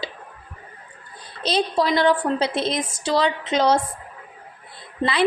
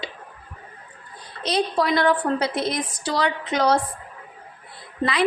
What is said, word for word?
Eighth pointer of homeopathy is Stuart Close. Ninth